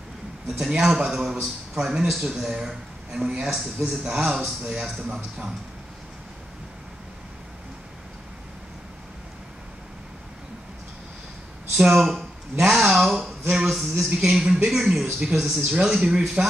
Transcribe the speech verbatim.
Netanyahu, by the way, was prime minister there, and when he asked to visit the house, they asked him not to come. So now there was this became even bigger news because this Israeli Bereaved family